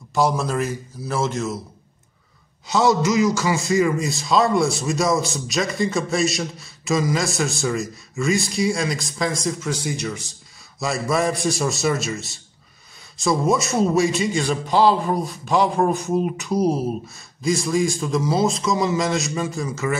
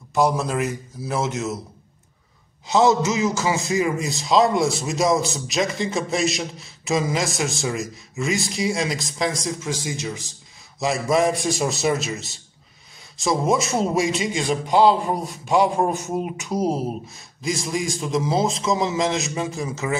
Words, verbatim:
a pulmonary nodule. How do you confirm it's harmless without subjecting a patient to unnecessary, risky and expensive procedures like biopsies or surgeries? So watchful waiting is a powerful, powerful tool. This leads to the most common management and correct